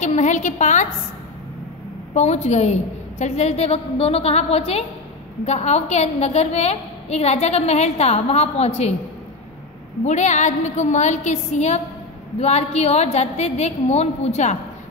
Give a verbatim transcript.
के महल के पास पहुंच गए। चलते चलते वक्त दोनों कहाँ पहुंचे? गांव के नगर में एक राजा का महल था, वहां पहुंचे। बूढ़े आदमी को महल के सिंह द्वार की ओर जाते देख मोहन पूछा,